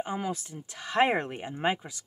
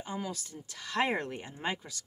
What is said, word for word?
almost entirely on microscope.